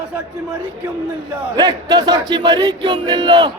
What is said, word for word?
രക്തസാക്ഷി മരിക്കുന്നില്ല, രക്തസാക്ഷി മരിക്കുന്നില്ല.